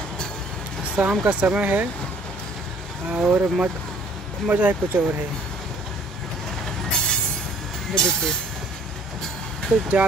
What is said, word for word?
शाम का समय है और मज, मज़ा है कुछ और है। ये देखिए तो